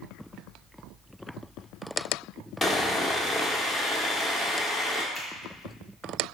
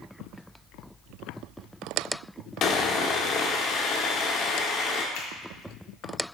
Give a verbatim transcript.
(no speech)